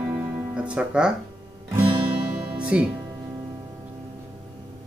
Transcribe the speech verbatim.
at saka C.